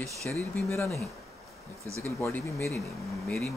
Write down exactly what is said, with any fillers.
ये शरीर भी मेरा नहीं, ये फिजिकल बॉडी भी मेरी नहीं, मेरी